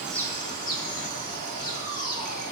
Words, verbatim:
(no speech)